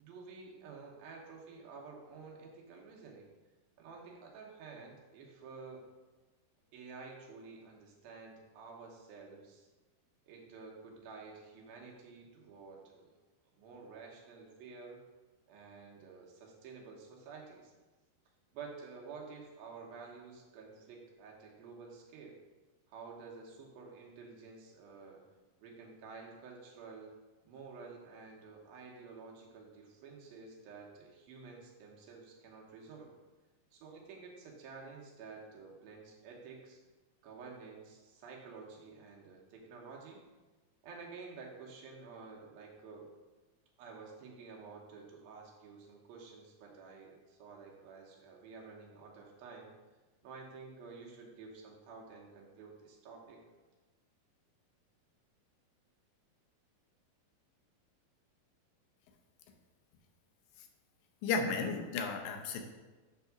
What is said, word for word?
Do we uh, atrophy our own ethical reasoning? And on the other hand, if uh, A I truly understands ourselves, it uh, could guide humanity toward more rational, fair, and uh, sustainable societies. But uh, what if our values conflict at a global scale? How does a super intelligence uh, reconcile cultural, moral, and uh, ideological differences that humans themselves cannot resolve? So I think it's a challenge that uh, blends ethics, governance, psychology, and uh, technology. And again, that question, uh, like uh, I was thinking about uh, to ask you some questions, but I saw like as uh, we are running out of time. Now I think uh, you should give some thought and conclude this topic. Yeah, man, uh, absolutely.